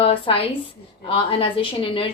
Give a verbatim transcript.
uh, size, uh, ionization energy.